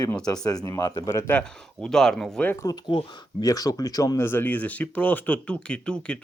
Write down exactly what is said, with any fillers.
потрібно це все знімати. Берете ударну викрутку, якщо ключом не залізеш, і просто туки-туки.